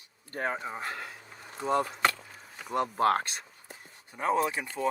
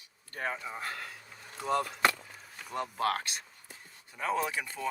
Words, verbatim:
down uh, glove glove box. So now what we're looking for